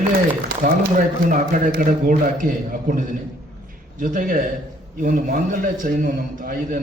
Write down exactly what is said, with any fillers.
ತಾಲೂರು ಇಟ್ಕೊಂಡು ಆ ಕಡೆ ಕಡೆ ಗೋಲ್ಡ್ ಹಾಕಿ ಹಾಕ್ಕೊಂಡಿದ್ದೀನಿ. ಜೊತೆಗೆ ಈ ಒಂದು ಮಾಂಗಲ್ಯ ಚೈನು ನಮ್ಮ ತಾಯಿದೆ